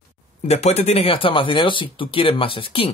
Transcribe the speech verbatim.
Después te tienes que gastar más dinero si tú quieres más skins.